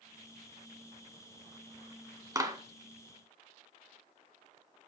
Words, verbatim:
(no speech)